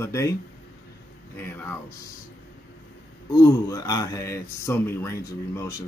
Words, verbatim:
a day, and I was, ooh, I had so many range of emotions.